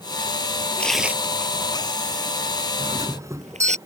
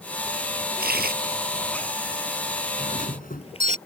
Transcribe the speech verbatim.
(no speech)